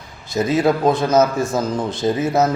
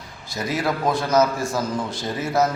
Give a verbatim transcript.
శరీర పోషణార్థి సన్ను శరీరాన్ని